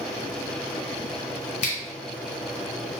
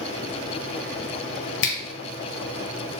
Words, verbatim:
(no speech)